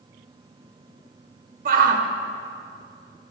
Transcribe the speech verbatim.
Wow.